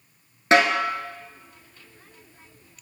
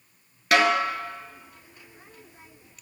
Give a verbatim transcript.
(no speech)